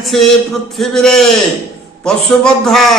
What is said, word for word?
ପୃଥିବୀରେ ପଶୁବଦ୍ଧ